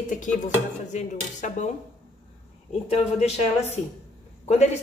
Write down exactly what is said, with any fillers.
Aqui vou estar fazendo o sabão, então eu vou deixar ela assim. Quando ele